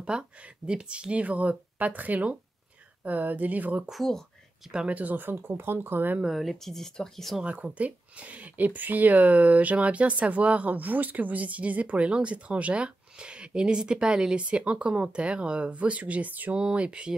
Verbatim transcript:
Pas des petits livres pas très longs, euh, des livres courts qui permettent aux enfants de comprendre quand même euh, les petites histoires qui sont racontées. Et puis, euh, j'aimerais bien savoir, vous, ce que vous utilisez pour les langues étrangères. Et n'hésitez pas à les laisser en commentaire, euh, vos suggestions et puis